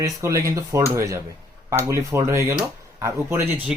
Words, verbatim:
Press করলে কিন্তু fold হয়ে যাবে, পাগুলি ফোল্ড হয়ে গেল। আর উপরে যে ঝি